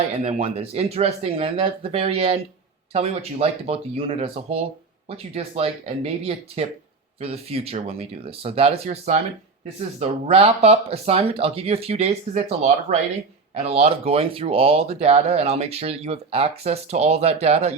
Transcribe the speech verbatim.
and then one that's interesting, and then at the very end, tell me what you liked about the unit as a whole, what you disliked, and maybe a tip for the future when we do this. So that is your assignment. This is the wrap-up assignment. I'll give you a few days because it's a lot of writing and a lot of going through all the data, and I'll make sure that you have access to all that data.